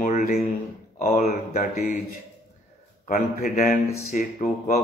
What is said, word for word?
molding all that is. Confident she took up